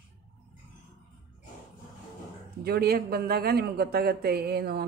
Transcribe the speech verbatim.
ಜೋಡಿ ಹಾಕಿ ಬಂದಾಗ ನಿಮಗೆ ಗೊತ್ತಾಗುತ್ತೆ ಏನು